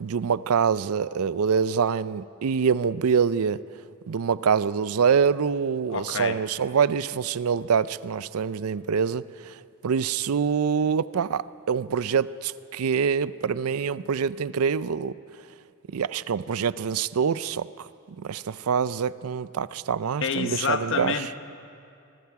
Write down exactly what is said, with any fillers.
de uma casa, o design e a mobília de uma casa do zero. Okay. São, são várias funcionalidades que nós temos na empresa. Por isso, opá, é um projeto que é, para mim é um projeto incrível e acho que é um projeto vencedor, só que nesta fase é que não está a custar mais. É exatamente.